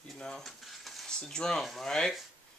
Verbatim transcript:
You know, it's a drone, alright?